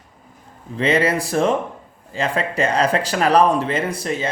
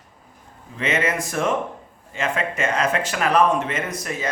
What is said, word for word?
variance effect affection ఎలా ఉంది, variance